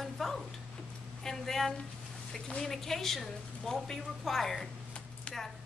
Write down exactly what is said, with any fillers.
and vote. And then the communication won't be required that